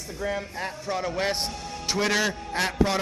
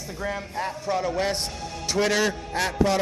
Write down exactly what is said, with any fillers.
Instagram at Prada West, Twitter at Prada